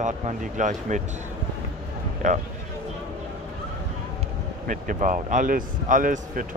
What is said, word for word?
Hat man die gleich mit, ja, mitgebaut. Alles, alles für